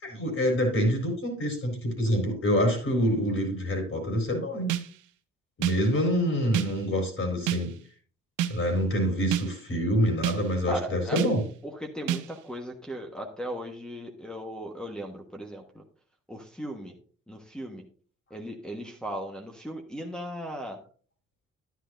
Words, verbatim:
É, depende do contexto, né? Porque, por exemplo, eu acho que o, o livro de Harry Potter deve ser bom, hein? Mesmo eu não, não gostando assim, né? Não tendo visto o filme, nada, mas eu acho que Cara, deve é ser bom, bom. porque tem muita coisa que até hoje eu, eu lembro. Por exemplo, o filme, no filme, ele, eles falam, né? No filme e na,